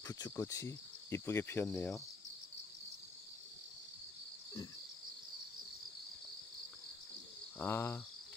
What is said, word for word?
부추꽃이 이쁘게 피었네요. 아,